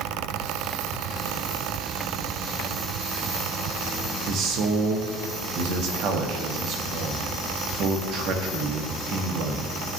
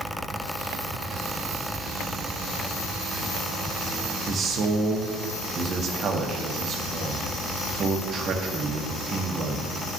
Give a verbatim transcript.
His soul is as hellish as his form, full of treachery and inblood.